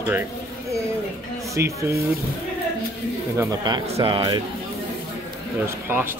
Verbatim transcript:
Great. Seafood. And on the back side, there's pasta.